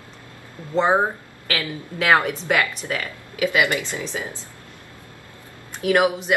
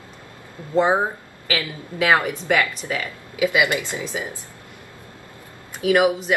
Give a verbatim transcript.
were, and now it's back to that, if that makes any sense. You know, it was